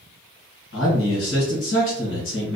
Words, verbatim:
I'm the assistant sexton at Saint